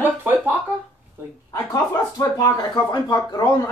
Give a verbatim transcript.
Noch zwei Parker? Ich kaufe erst zwei Parker, ich kaufe einen Park Rollen.